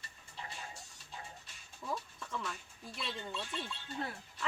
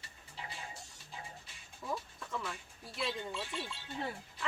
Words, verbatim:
어? 잠깐만. 이겨야 되는 거지? 응. 아,